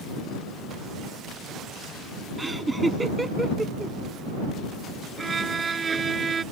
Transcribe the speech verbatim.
(no speech)